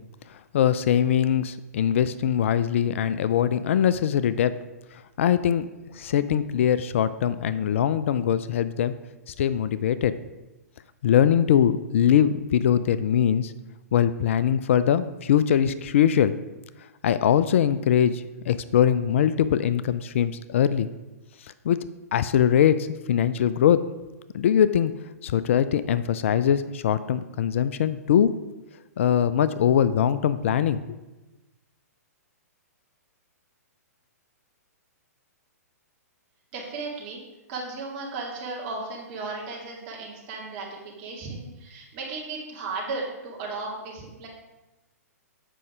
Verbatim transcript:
Uh, savings, investing wisely, and avoiding unnecessary debt. I think setting clear short term and long term goals helps them stay motivated. Learning to live below their means while planning for the future is crucial. I also encourage exploring multiple income streams early, which accelerates financial growth. Do you think society emphasizes short term consumption too uh, much over long term planning? Definitely, consumer culture often prioritizes the instant gratification, making it harder to adopt discipline